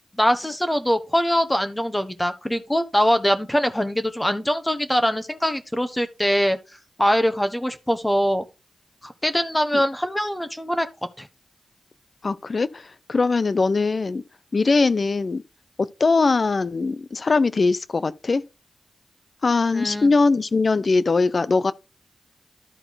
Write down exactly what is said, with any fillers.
나 스스로도 커리어도 안정적이다. 그리고 나와 남편의 관계도 좀 안정적이다라는 생각이 들었을 때 아이를 가지고 싶어서 갖게 된다면 한 명이면 충분할 것 같아. 아, 그래? 그러면은 너는 미래에는 어떠한 사람이 돼 있을 것 같아? 한 음, 십 년, 이십 년 뒤에 너희가, 너가